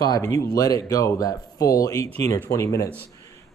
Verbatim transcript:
five and you let it go that full eighteen or twenty minutes,